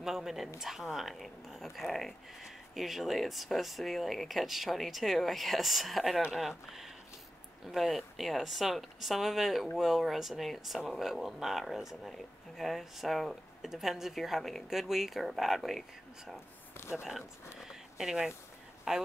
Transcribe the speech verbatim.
moment in time, okay? Usually it's supposed to be like a catch twenty-two, I guess. I don't know. But yeah, some, some of it will resonate, some of it will not resonate, okay? So it depends if you're having a good week or a bad week, so depends. Anyway,